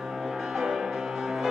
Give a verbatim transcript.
(no speech)